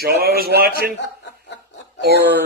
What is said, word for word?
show I was watching, or